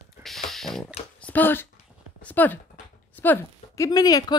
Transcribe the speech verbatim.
Spud! Spud! Spud! Give Minnie a cuddle.